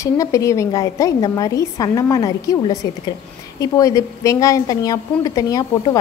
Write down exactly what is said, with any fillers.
சின்ன பெரிய வெங்காயத்தை இந்த மாதிரி சன்னமாக நறுக்கி உள்ளே சேர்த்துக்கிறேன். இப்போது இது வெங்காயம் தனியாக பூண்டு தனியாக போட்டு